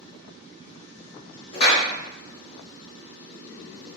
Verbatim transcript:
(no speech)